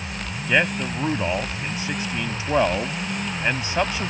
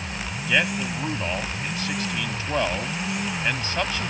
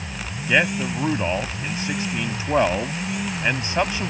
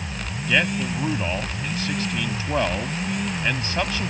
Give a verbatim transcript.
death of Rudolph in sixteen twelve, and subsequent